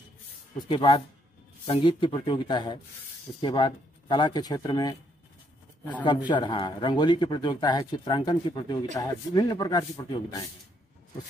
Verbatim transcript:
उसके बाद संगीत की प्रतियोगिता है, उसके बाद कला के क्षेत्र में स्कल्पचर, हाँ, रंगोली की प्रतियोगिता है, चित्रांकन की प्रतियोगिता है, विभिन्न प्रकार की प्रतियोगिताएं हैं।